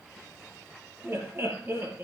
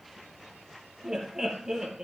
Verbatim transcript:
(no speech)